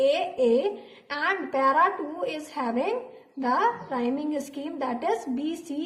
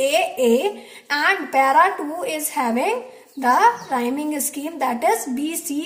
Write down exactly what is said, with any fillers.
A A, and para two is having the rhyming scheme, that is B C